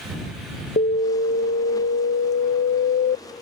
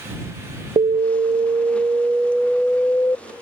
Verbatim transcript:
(no speech)